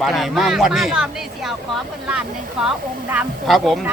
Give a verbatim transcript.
ป่านนี้มางวดนี้รอบนี้สิเอาขอเป็นล้านหนึ่งขอองค์ดำครับผม